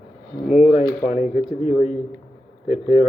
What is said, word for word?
ਮੂੰਹ ਰਾਹੀਂ ਪਾਣੀ ਖਿੱਚਦੀ ਹੋਈ ਤੇ ਫਿਰ